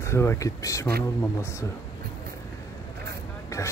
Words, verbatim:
Bir vakit pişman olmaması.